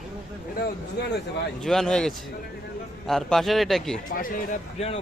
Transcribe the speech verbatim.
জোয়ান হয়ে গেছে। আর পাশের এটা কি? পাশে এটা